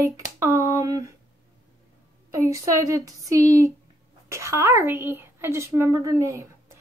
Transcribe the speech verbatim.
Like, um, are you excited to see Kari? I just remembered her name.